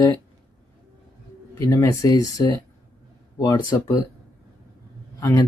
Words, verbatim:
പിന്നെ messages, WhatsApp, അങ്ങനെ